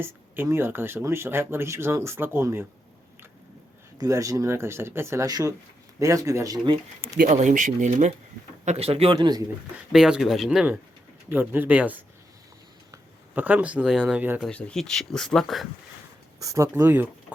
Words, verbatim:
emiyor arkadaşlar. Bunun için ayakları hiçbir zaman ıslak olmuyor. Güvercinimin arkadaşlar. Mesela şu beyaz güvercinimi bir alayım şimdi elime. Arkadaşlar gördüğünüz gibi. Beyaz güvercin değil mi? Gördüğünüz beyaz. Bakar mısınız ayağına bir arkadaşlar? Hiç ıslak ıslaklığı yok.